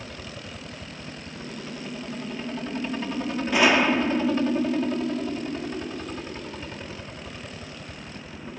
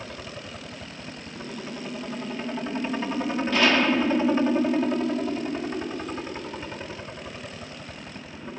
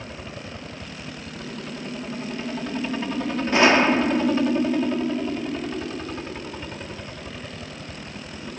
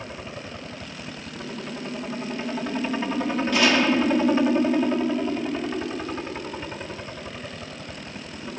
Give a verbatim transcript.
(no speech)